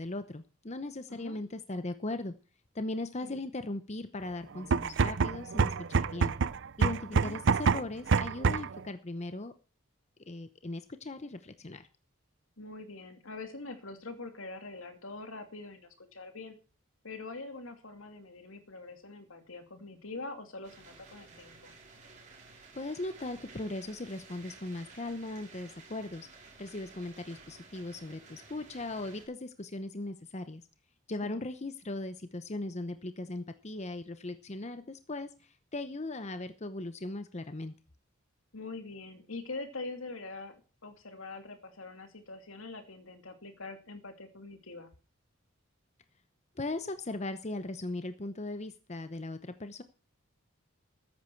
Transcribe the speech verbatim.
del otro, no Ujú. necesariamente estar de acuerdo. También es fácil interrumpir para dar consejos rápidos sin escuchar bien. Identificar estos errores ayuda a enfocar primero eh, en escuchar y reflexionar. Muy bien. A veces me frustro por querer arreglar todo rápido y no escuchar bien, pero ¿hay alguna forma de medir mi progreso en empatía cognitiva o solo se nota con el tiempo? Puedes notar tu progreso si respondes con más calma ante desacuerdos, recibes comentarios positivos sobre tu escucha o evitas discusiones innecesarias. Llevar un Sí. registro de situaciones donde aplicas empatía y reflexionar después te ayuda a ver tu evolución más claramente. Muy bien. ¿Y qué detalles debería observar al repasar una situación en la que intenté aplicar empatía cognitiva? Puedes observar si al resumir el punto de vista de la otra persona